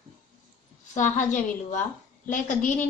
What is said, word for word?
సహజ విలువ లేక దీనిని